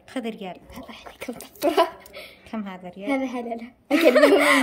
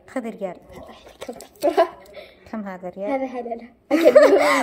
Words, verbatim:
خذ ريال. كم هذا ريال؟ هذا هذا